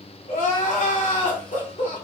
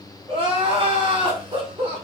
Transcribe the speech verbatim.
(no speech)